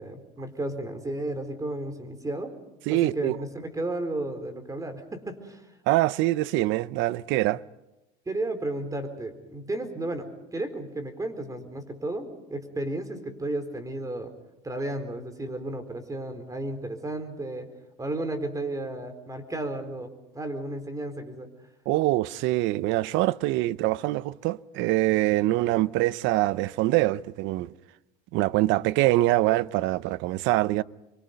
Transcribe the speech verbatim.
mercados financieros, y cómo hemos iniciado. Así Sí, que me, sí. se me quedó algo de lo que hablar. Ah, sí, decime, dale, ¿qué era? Quería preguntarte, tienes, no, bueno, quería con- que me cuentes más, más que todo experiencias que tú hayas tenido tradeando, es decir, de alguna operación ahí interesante o alguna que te haya marcado algo, algo, una enseñanza quizá. Oh, sí, mira, yo ahora estoy trabajando justo eh, en una empresa de fondeo, ¿viste? Tengo un- una cuenta pequeña, bueno, para, para comenzar, digamos.